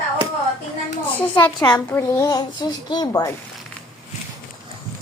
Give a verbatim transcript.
Oo, tingnan mo. This is a trampoline and this is keyboard.